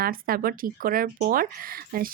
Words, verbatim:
nurse তারপর ঠিক করার পর